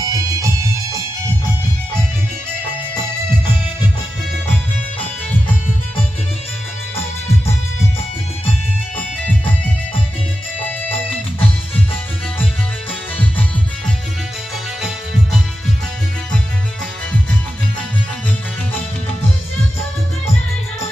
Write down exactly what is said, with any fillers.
(no speech)